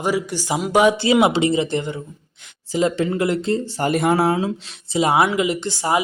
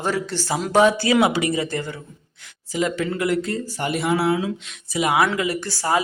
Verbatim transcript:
அவருக்கு சம்பாத்தியம் அப்படிங்கிற தேவை இருக்கும். சில பெண்களுக்கு சாலிஹான ஆணும், சில ஆண்களுக்கு சாலி